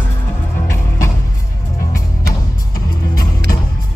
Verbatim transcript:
(no speech)